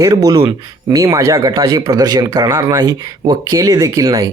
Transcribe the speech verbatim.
बाहेर बोलून मी माझ्या गटाचे प्रदर्शन करणार नाही व केले देखील नाही।